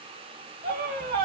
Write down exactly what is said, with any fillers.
(no speech)